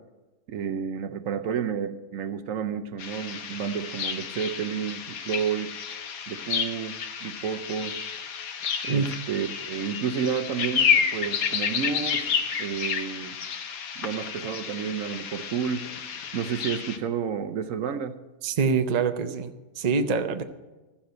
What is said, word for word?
eh, en la preparatoria me, me gustaba mucho, ¿no? Bandas como Led Zeppelin, Floyd, The Who, The Purple, este, e incluso ya también, pues, como Muse, eh, ya más pesado también, a lo mejor Tool. No sé si has escuchado de esas bandas. Sí, claro que sí. Sí, tal vez.